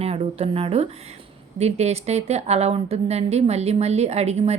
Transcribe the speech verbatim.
అడుగుతున్నాడు. దీని టేస్ట్ అయితే అలా ఉంటుందండి. మళ్ళీ మళ్ళీ అడిగి మరి